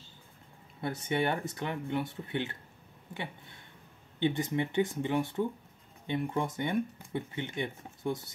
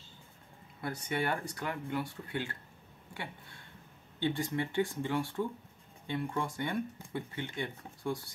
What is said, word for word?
where C I R scalar belongs to field. Okay, if this matrix belongs to M cross N with field F, so